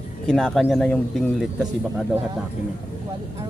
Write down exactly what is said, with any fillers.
kinakanya na yung dinglit kasi baka daw hatakin eh.